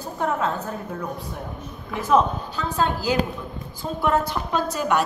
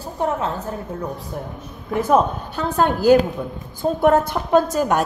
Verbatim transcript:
손가락을 아는 사람이 별로 없어요. 그래서 항상 얘 부분, 손가락 첫 번째